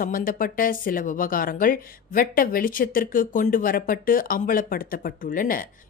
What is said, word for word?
சம்பந்தப்பட்ட சில விவகாரங்கள் வெட்ட வெளிச்சத்திற்கு கொண்டு வரப்பட்டு அம்பலப்படுத்தப்பட்டுள்ளன.